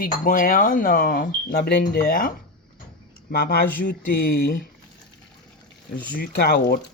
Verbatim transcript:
Pig mwen nan, nan blender. M'a ajoute jus carotte.